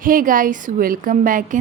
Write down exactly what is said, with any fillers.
Hey guys, welcome back in